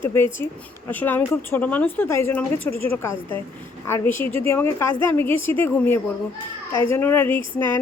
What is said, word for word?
তো পেয়েছি। আসলে আমি খুব ছোটো মানুষ তো, তাই জন্য আমাকে ছোটো ছোটো কাজ দেয়, আর বেশি যদি আমাকে কাজ দেয় আমি গিয়ে সিধে ঘুমিয়ে পড়বো, তাই জন্য ওরা রিস্ক নেয়।